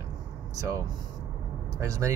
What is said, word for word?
So there's many